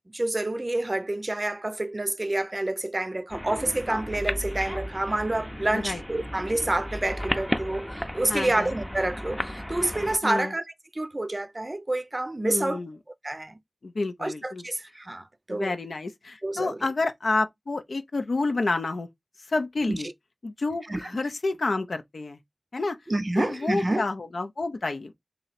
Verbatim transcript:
जो ज़रूरी है हर दिन, चाहे आपका फ़िटनेस के लिए आपने अलग से टाइम रखा, ऑफ़िस के काम के लिए अलग से टाइम रखा, मान लो आप लंच राइट। पूरी फैमिली साथ में बैठ के करते हो, तो उसके हाँ, लिए आधा हाँ। घंटा रख लो। तो उसमें ना सारा हुँ, काम एग्ज़ीक्यूट हो जाता है, कोई काम मिस आउट नहीं हुँ। होता है और बिल्कुल, सब बिल्कुल। चीज़ हाँ, तो वेरी नाइस। वो तो ज़रूरी अगर आपको एक रूल बनाना हो सबके है। लिए, जी। जो घर से काम करते हैं, है ना? हुँ, तो हुँ, हुँ, वो हुँ। क्या होगा? वो बताइए?